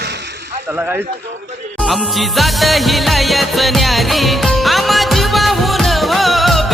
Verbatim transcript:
चला गाईस, आमची जात हिलायच न्यारी आम्हा जीवाहून हो